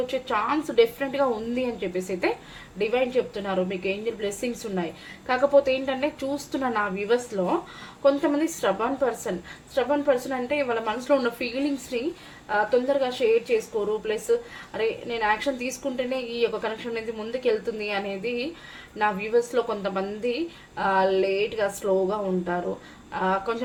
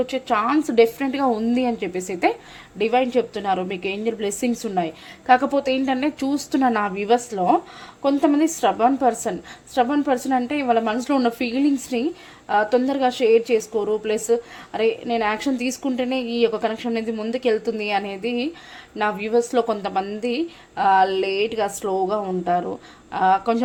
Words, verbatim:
వచ్చే ఛాన్స్ డెఫినెట్గా ఉంది అని చెప్పేసి అయితే డివైన్ చెప్తున్నారు. మీకు ఏంజల్ బ్లెస్సింగ్స్ ఉన్నాయి. కాకపోతే ఏంటంటే చూస్తున్న నా వ్యూవర్స్లో కొంతమంది స్ట్రబన్ పర్సన్ స్ట్రబన్ పర్సన్ అంటే వాళ్ళ మనసులో ఉన్న ఫీలింగ్స్ని తొందరగా షేర్ చేసుకోరు. ప్లస్ అరే నేను యాక్షన్ తీసుకుంటేనే ఈ యొక్క కనెక్షన్ అనేది ముందుకు వెళ్తుంది అనేది నా వ్యూవర్స్లో కొంతమంది లేట్గా స్లోగా ఉంటారు. కొంచెం